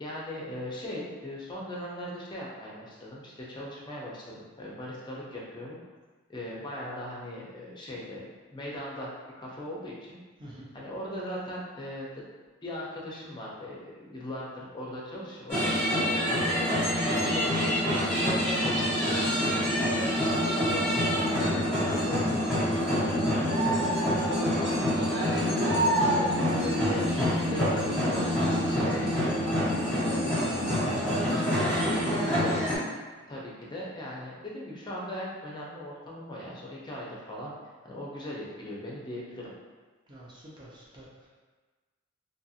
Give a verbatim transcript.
Yani, eee, şey, eee, son dönemlerde şey yapmaya başladım, işte, çalışmaya başladım. Eee, baristalık yapıyorum. Eee, bayağı da, hani, eee, şeyde, meydanda bir kafe olduğu için, Hı hı. hani, orada zaten, eee, d bir arkadaşım var. Eee, yıllardır orada çalışıyorlar. Eee, çalıştığım arkadaşlarımla tabii ki de. Yani, dediğim gibi şu anda en önemli ortamım o ya. Son iki aydır falan, hani, o güzel etkiliyor beni diyebilirim. Ya süper süper.